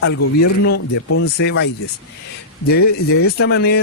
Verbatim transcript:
al gobierno de Ponce Baides. De, de esta manera